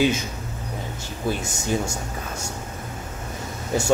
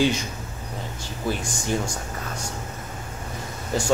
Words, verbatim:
desejo, né, de conhecer nossa casa. É só